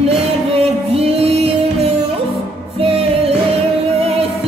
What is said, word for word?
Never do you know,